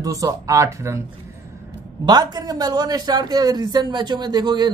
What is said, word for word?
दो सौ आठ रन। बात करेंगे मेलबोर्न स्टार के रिसेंट मैचों में देखोगे